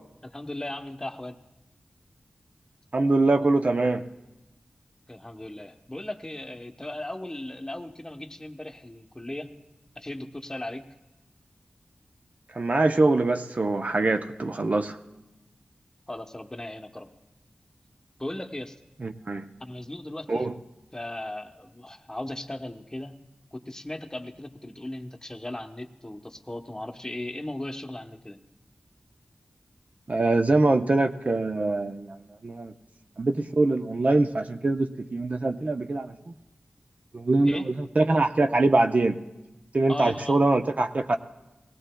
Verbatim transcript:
الحمد لله يا عم، انت احوال؟ الحمد لله كله تمام. الحمد لله. بقول لك ايه، انت الاول الاول كده ما جيتش ليه امبارح الكليه عشان الدكتور سأل عليك؟ كان معايا شغل بس وحاجات كنت بخلصها. خلاص، ربنا يعينك يا رب. بقول لك ايه يا اسطى، أيوة. انا مزنوق دلوقتي، قول. فعاوز اشتغل وكده. كنت سمعتك قبل كده كنت بتقول لي انك شغال على النت وتاسكات وما اعرفش ايه ايه موضوع الشغل على النت ده؟ آه زي ما قلت لك، آه يعني انا حبيت الشغل الاونلاين فعشان كده دوست فيه. وانت سالتني قبل كده على شغل الاونلاين ده، ايه؟ قلت لك انا هحكي لك عليه بعدين. قلت لي انت اه على الشغل اه. وانا قلت لك هحكي لك عليه.